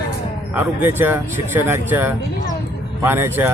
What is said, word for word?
आरोग्याच्या, शिक्षणाच्या, पाण्याच्या